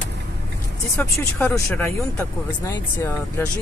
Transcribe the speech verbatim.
Здесь вообще очень хороший район такой, вы знаете, для жизни.